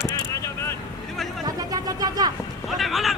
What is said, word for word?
加加加加加！好嘞好嘞。